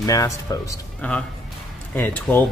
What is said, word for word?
mast post. Uh-huh. And at twelve